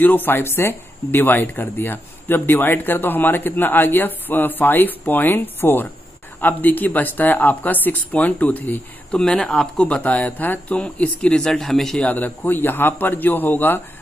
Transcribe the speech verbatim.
Zero five से divide कर दिया। जब डिवाइड कर तो हमारा कितना आ गया फाइव पॉइंट फोर। अब देखिए बचता है आपका सिक्स पॉइंट टू थ्री। तो मैंने आपको बताया था तुम इसकी रिजल्ट हमेशा याद रखो, यहाँ पर जो होगा